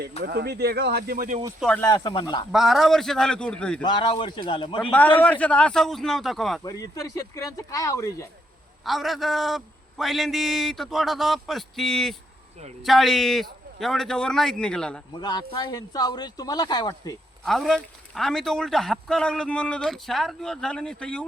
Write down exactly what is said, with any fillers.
मग तुम्ही देगाव हद्दीमध्ये ऊस तोडलाय असं म्हणला. बारा वर्ष झालं तोडतोय. बारा वर्ष झालं. मग बारा वर्षात असा ऊस नव्हता कवा. बरं इतर शेतकऱ्यांचं काय ॲव्हरेज आहे? ॲव्हरेज पहिल्यांदी तर तोडाचा पस्तीस चाळीस एवढ्याच्या वर नाहीच निघाला. मग आता ह्यांचं ॲव्हरेज तुम्हाला काय वाटते? ॲव्हरेज आम्ही तर उलट हपका लागलो म्हणलो. चार दिवस झालं नाही तर येऊन